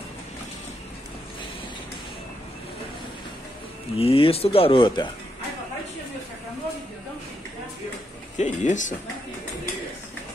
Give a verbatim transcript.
Isso, garota. Ai, papai tinha meu sacanagem, dedão, que isso?